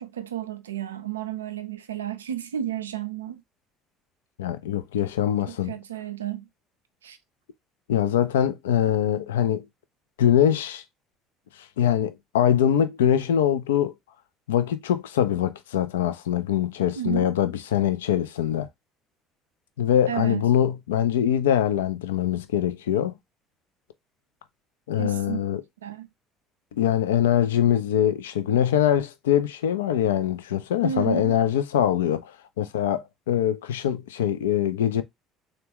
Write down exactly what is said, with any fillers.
Çok kötü olurdu ya. Umarım öyle bir felaket yaşanmaz. Ya yok, Çok yaşanmasın. kötüydü. Ya zaten eee, hani güneş, yani aydınlık güneşin olduğu vakit çok kısa bir vakit zaten aslında gün Hı içerisinde hı. ya da bir sene içerisinde. Ve hani Evet, bunu bence iyi değerlendirmemiz gerekiyor. Eee, kesinlikle. Yani enerjimizi, işte güneş enerjisi diye bir şey var, yani düşünsene, Hı sana hı. enerji sağlıyor. Mesela e, kışın şey e, gece